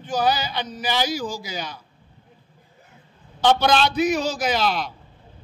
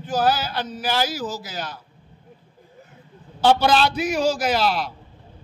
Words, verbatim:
जो है अन्यायी हो गया, अपराधी हो गया।